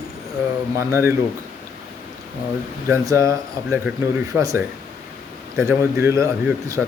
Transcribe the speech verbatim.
मानणारे लोक, ज्यांचा आपल्या घटनेवर विश्वास आहे, त्याच्यामध्ये दिलेलं अभिव्यक्ती स्वातंत्र्य